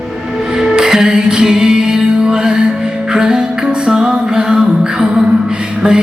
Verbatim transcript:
เคยคิดว่ารักของสองเราคงไม่